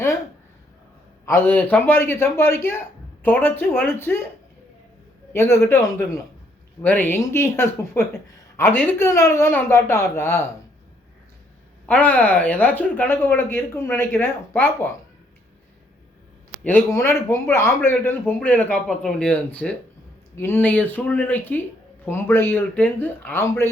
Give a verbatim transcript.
அது சம்பாதிக்க சம்பாதிக்க தொடச்சி வலித்து எங்ககிட்ட வந்துடணும். வேறு எங்கேயும் அது போய் அது இருக்கிறதுனால தானே அந்த ஆட்டம் ஆடுறா. ஆனால் ஏதாச்சும் ஒரு கணக்கு வழக்கு இருக்குன்னு நினைக்கிறேன், பார்ப்போம். இதுக்கு முன்னாடி பொம்பளை ஆம்பளைகள்ட்டேருந்து பொம்பளைகளை காப்பாற்ற வேண்டியதாக இருந்துச்சு. இன்றைய சூழ்நிலைக்கு பொம்பளைகள்ட்டேருந்து ஆம்பளை